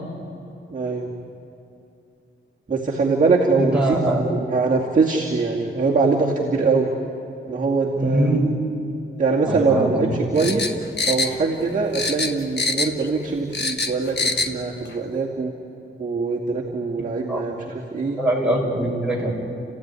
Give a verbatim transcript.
ايوه، بس خلي بالك لو انت الوزير ما نفذش يعني هيبقى عليه ضغط كبير قوي. ان هو انت مم. يعني مثلا لو ما ايوه. لعبش كويس او حاجه كده، هتلاقي جمهور الزمالك شمت فيه وقال لك ان احنا خربقناكوا واديناكوا لعيبه مش عارف ايه. لاعبين اكتر من كده كمان.